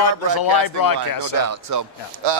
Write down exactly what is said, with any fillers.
There's a live broadcast, no so. doubt. So. Yeah. Uh,